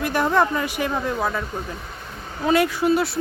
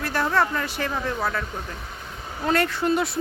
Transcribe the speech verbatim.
সুবিধা হবে, আপনারা সেইভাবে অর্ডার করবেন। অনেক সুন্দর